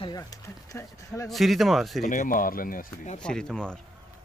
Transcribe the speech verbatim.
सीरी तो मार सीरी मार लेने सीरी सीरी तो मार